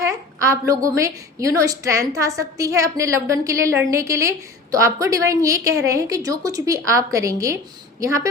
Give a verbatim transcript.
है, आप लोगों में यू नो स्ट्रेंथ आ सकती है अपने लव्ड वन के लिए लड़ने के लिए। तो आपको डिवाइन ये कह रहे हैं कि जो कुछ भी आप करेंगे यहाँ पे